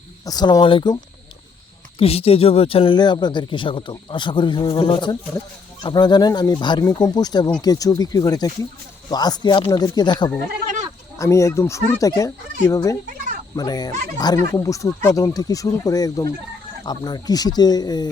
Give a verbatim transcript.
আসসালামু আলাইকুম, কৃষিতে জৈব চ্যানেলে আপনাদেরকে স্বাগতম। আশা করি সবাই ভালো আছেন। আপনারা জানেন আমি ভার্মি কম্পোস্ট এবং কেঁচো বিক্রি করে থাকি। তো আজকে আপনাদেরকে দেখাবো আমি একদম শুরু থেকে কীভাবে মানে ভার্মি কম্পোস্ট উৎপাদন থেকে শুরু করে একদম আপনার কৃষিতে